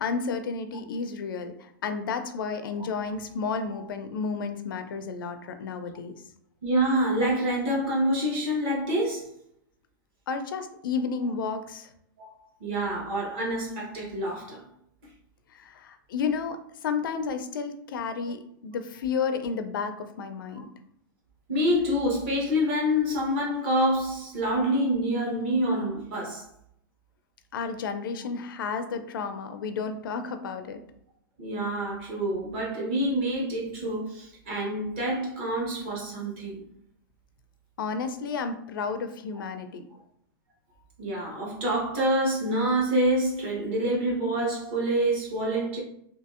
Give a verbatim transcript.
Uncertainty is real, and that's why enjoying small movement, movements matters a lot r- nowadays. Yeah, like random conversation like this. Or just evening walks. Yeah, or unexpected laughter. You know, sometimes I still carry the fear in the back of my mind. Me too, especially when someone coughs loudly near me on a bus. Our generation has the trauma, we don't talk about it. Yeah, true. But we made it through, and that counts for something. Honestly, I'm proud of humanity. Yeah, of doctors, nurses, tra- delivery boys, police, volunteers.